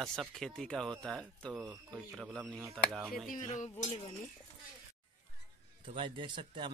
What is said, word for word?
सब खेती का होता है तो कोई प्रॉब्लम नहीं होता गांव में, में बोले बनी। तो भाई देख सकते हैं